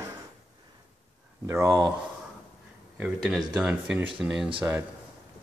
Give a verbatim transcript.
They're all, everything is done, finished in the inside.